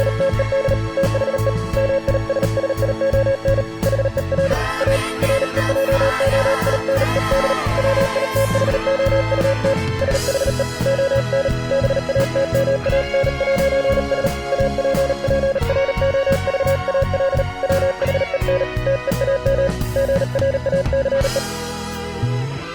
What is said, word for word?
(no speech)